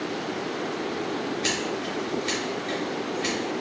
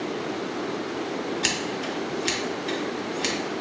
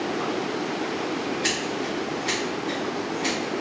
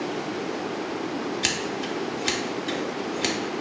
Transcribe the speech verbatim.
(no speech)